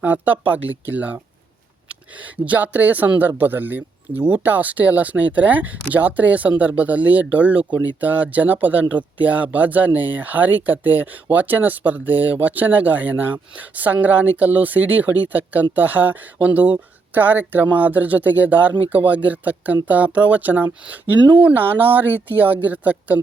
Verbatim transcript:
ತಪ್ಪಾಗಲಿಕ್ಕಿಲ್ಲ. ಜಾತ್ರೆಯ ಸಂದರ್ಭದಲ್ಲಿ ಊಟ ಅಷ್ಟೇ ಅಲ್ಲ ಸ್ನೇಹಿತರೆ, ಜಾತ್ರೆಯ ಸಂದರ್ಭದಲ್ಲಿ ಡೊಳ್ಳು ಕುಣಿತ, ಜನಪದ ನೃತ್ಯ, ಭಜನೆ, ಹರಿಕತೆ, ವಚನ ಸ್ಪರ್ಧೆ, ವಚನ ಗಾಯನ, ಸಂಗ್ರಾಣಿಕಲ್ಲು ಸಿಡಿ ಹೊಡಿತಕ್ಕಂತಹ ಒಂದು ಕಾರ್ಯಕ್ರಮ, ಅದರ ಜೊತೆಗೆ ಧಾರ್ಮಿಕವಾಗಿರ್ತಕ್ಕಂಥ ಪ್ರವಚನ, ಇನ್ನೂ ನಾನಾ ರೀತಿಯಾಗಿರ್ತಕ್ಕಂಥ